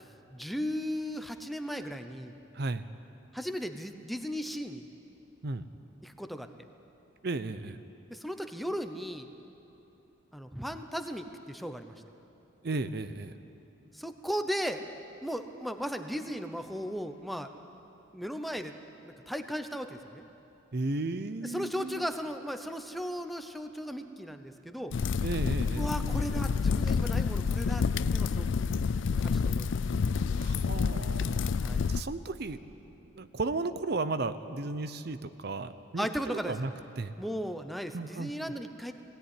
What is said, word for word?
じゅうはちねんまえぐらいに、はい、初めてディズニーシーに行くことがあって、うん、ええ、でその時夜にあのファンタズミックっていうショーがありまして、ええええ、そこでもう、まあ、まさにディズニーの魔法を、まあ、目の前でなんか体感したわけですよね。えー、でその象徴がその、まあ、そのショーの象徴がミッキーなんですけど、えー、うわこれだ、自分が今ないものこれだっていうのをすごく感じたことです。その時子供の頃はまだディズニーシーとかあ行ったことなかったです。なくてもうないです。ディズニーランドに一回行っ